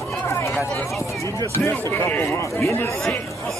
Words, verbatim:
You just missed a couple runs. Number six.